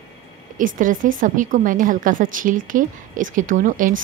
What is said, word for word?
इस तरह से सभी को मैंने हल्का सा छील के इसके दोनों एंड्स